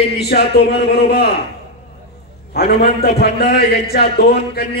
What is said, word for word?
निशा तोमर बरोबर हनुमंत फंड यांच्या दोन कन्या